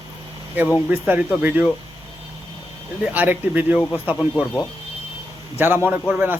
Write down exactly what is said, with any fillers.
এবং বিস্তারিত ভিডিও আরেকটি ভিডিও উপস্থাপন করব। যারা মনে করবেন